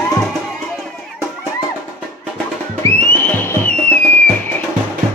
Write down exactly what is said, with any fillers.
(no speech)